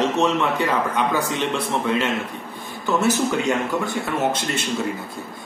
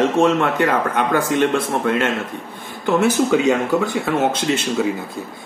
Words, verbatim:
આલ્કોહોલમાં અત્યારે આપણા સિલેબસમાં ભણ્યા નથી, તો અમે શું કરીએ આનું ખબર છે, આનું ઓક્સિડેશન કરી નાખીએ.